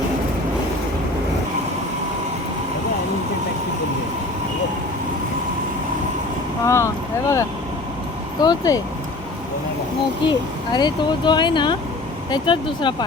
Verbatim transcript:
हा हे बघा तोच आहे मोकी. अरे तो जो आहे ना त्याचाच दुसरा पार्ट.